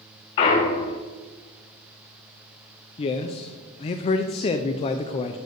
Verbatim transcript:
Yes, I have heard it said, replied the coadjutor.